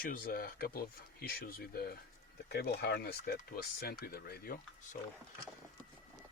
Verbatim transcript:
issues, a couple of issues with the, the cable harness that was sent with the radio. So